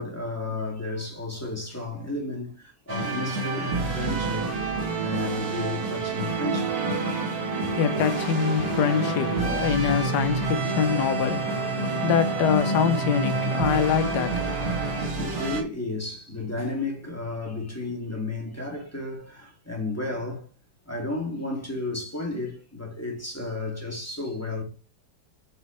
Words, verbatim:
uh, there's also a strong element of mystery, adventure, and a touching friendship. A touching friendship in a science fiction novel. That uh, sounds unique. I like that. It really is. The dynamic uh, between the main character and, well, I don't want to spoil it, but it's uh, just so well.